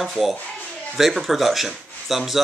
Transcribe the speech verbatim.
for vapor production. Thumbs up.